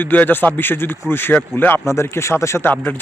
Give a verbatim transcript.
দুই হাজার ছাব্বিশে যদি ক্রোয়েশিয়া খুলে আপনাদেরকে সাথে সাথে আপডেট